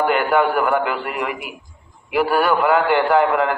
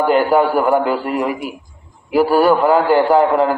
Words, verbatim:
Desa falan bir usulü oydu. Yutuzu falan desa falan